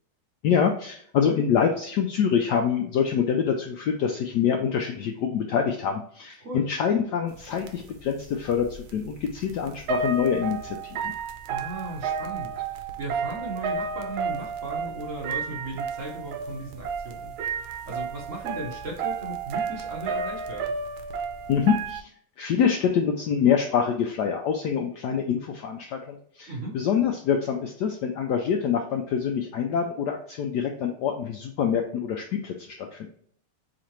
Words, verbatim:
Ja, also in Leipzig und Zürich haben solche Modelle dazu geführt, dass sich mehr unterschiedliche Gruppen beteiligt haben. Cool. Entscheidend waren zeitlich begrenzte Förderzyklen und gezielte Ansprache neuer Initiativen. Ah, spannend. Wie erfahren denn neue Nachbarinnen und Nachbarn oder Leute mit wenig Zeit überhaupt von diesen Aktionen? Also, was machen denn Städte, damit wirklich alle erreicht werden? Mhm. Viele Städte nutzen mehrsprachige Flyer, Aushänge und kleine Infoveranstaltungen. Mhm. Besonders wirksam ist es, wenn engagierte Nachbarn persönlich einladen oder Aktionen direkt an Orten wie Supermärkten oder Spielplätzen stattfinden.